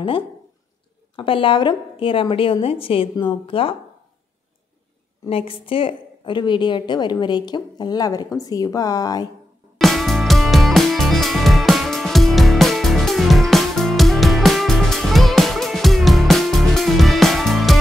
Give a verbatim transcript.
ആണ്. അപ്പോൾ എല്ലാവരും ഈ റെമഡി ഒന്ന് ചെയ്ത് നോക്കുക. നെക്സ്റ്റ് ഒരു വീഡിയോ ആയിട്ട് വരും വരേക്കും എല്ലാവർക്കും സീ യു ബൈ.